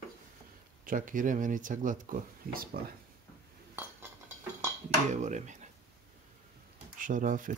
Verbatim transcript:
Čak i remenica glatko ispala. I evo remena. Šarafe